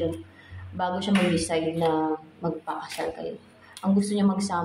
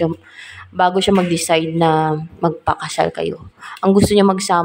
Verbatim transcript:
bago siya mag-decide na magpakasal kayo. Ang gusto niya magsama